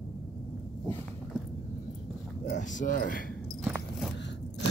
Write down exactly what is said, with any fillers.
Yes, sir.